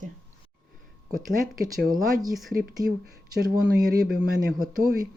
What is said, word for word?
Котлетки чи оладії з хребтів червоної риби в мене готові.